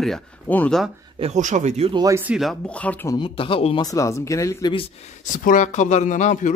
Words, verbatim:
ya, onu da e, hoşaf ediyor. Dolayısıyla bu kartonu mutlaka olması lazım. Genellikle biz spor ayakkabılarında ne yapıyoruz?